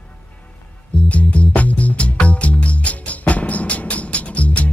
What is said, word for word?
(no speech)